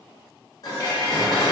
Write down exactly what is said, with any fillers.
(no speech)